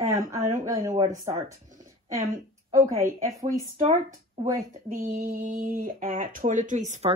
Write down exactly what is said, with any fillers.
um, and I don't really know where to start. Um, okay, if we start with the uh, toiletries first.